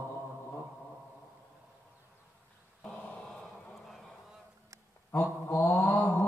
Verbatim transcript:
Allah